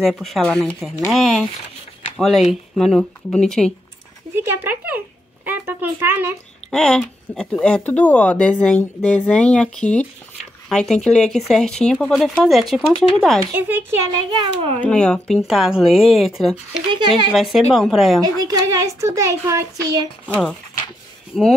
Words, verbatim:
quiser puxar lá na internet. Olha aí, Manu, que bonitinho. Isso aqui é pra quê? É pra contar, né? É, é, tu, é tudo, ó, desenho, desenho aqui. Aí tem que ler aqui certinho pra poder fazer, é tipo uma atividade. Esse aqui é legal, olha. Aí, ó, pintar as letras. Esse aqui Gente, já, vai ser bom pra ela. Esse aqui eu já estudei com a tia. Ó, muito